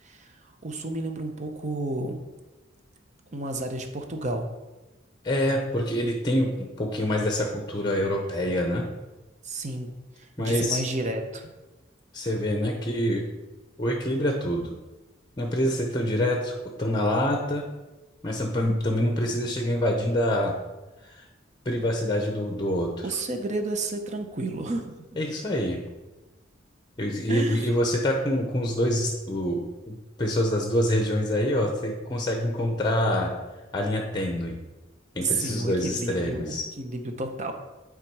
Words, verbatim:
O sul me lembra um pouco umas áreas de Portugal. É, porque ele tem um pouquinho mais dessa cultura europeia, né? Sim, de ser mais Mas direto. você vê, né, que o equilíbrio é tudo. Não precisa ser tão direto, tão na lata, mas tam- também não precisa chegar invadindo a privacidade do, do outro. O segredo é ser tranquilo. É isso aí. Eu- E, e você tá com, com os dois, o- pessoas das duas regiões aí, ó, você consegue encontrar a linha tênue entre esses Sim, o dois equilíbrio, o extremos. equilíbrio total.